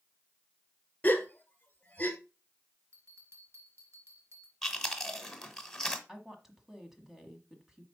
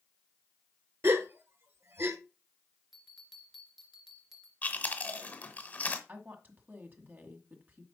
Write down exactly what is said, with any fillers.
I want to play today with people.